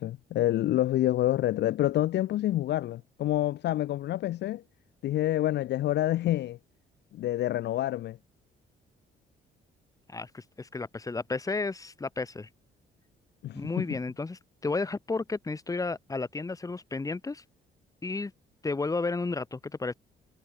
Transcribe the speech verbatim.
eh, los videojuegos retro, pero tengo tiempo sin jugarlos. Como, o sea, me compré una P C, dije, bueno, ya es hora de, de, de renovarme. Ah, es que, es que la P C, la P C es la P C. Muy bien, entonces te voy a dejar porque necesito ir a, a la tienda a hacer unos pendientes y te vuelvo a ver en un rato. ¿Qué te parece?